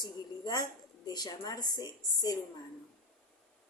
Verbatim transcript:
posibilidad de llamarse ser humano.